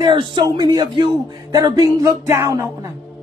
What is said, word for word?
There are so many of you that are being looked down on.